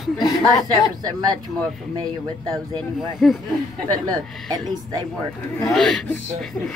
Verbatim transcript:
Most of us are much more familiar with those anyway. But look, at least they work.